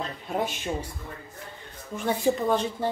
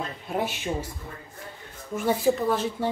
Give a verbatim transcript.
Расческа. Нужно все положить на